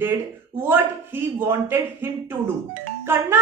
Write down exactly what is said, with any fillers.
did what he wanted him to do. करना